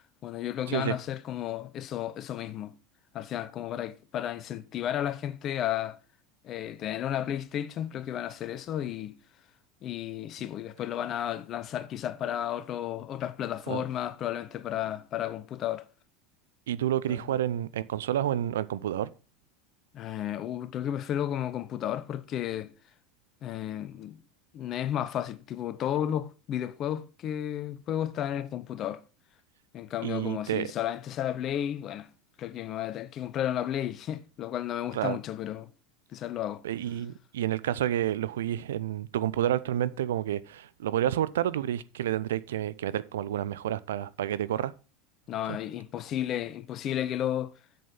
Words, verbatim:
Bueno, yo creo que Sí, van a sí. hacer como eso, eso mismo. Al final, como para, para incentivar a la gente a eh, tener una PlayStation, creo que van a hacer eso y, y sí, pues y después lo van a lanzar quizás para otro- otras Claro. plataformas, probablemente para, para computador. ¿Y tú lo querés jugar en, en consolas o en, o en computador? Eh, uh, creo que prefiero como computador porque eh, me es más fácil. Tipo, todos los videojuegos que juego están en el computador. En cambio, Y como si te, solamente sale Play, bueno, creo que me voy a tener que comprar una Play, lo cual no me gusta claro, mucho, pero quizás lo hago. y, y en el caso de que lo juguís en tu computador actualmente, como que lo podrías soportar o tú creís que le tendréis que, que meter como algunas mejoras para que te corra? No, Quizás. imposible, imposible que lo,